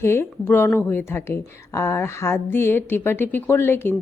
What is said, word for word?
ব্রণ হয়ে থাকে আর হাত দিয়ে টিপাটিপি করলে কিন্তু